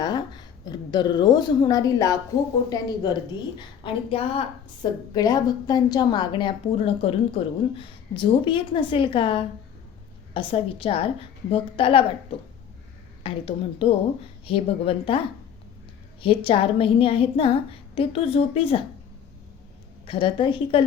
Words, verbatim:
दररोज होणारी लाखो कोट्यांनी गर्दी आणि त्या सगळ्या भक्तांच्या मागण्या पूर्ण करून करून झोप येत नसेल का असा विचार भक्ताला वाटतो. आणि तो म्हणतो, हे भगवंता, हे चार महिने आहेत ना, ते तू झोपी जा. खरं तर ही कल्पना